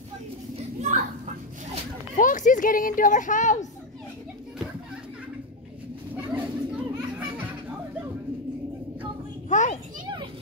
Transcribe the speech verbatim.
Fox is getting into our house. Hi.